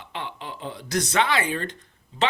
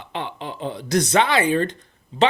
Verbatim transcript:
uh, uh, uh, desired by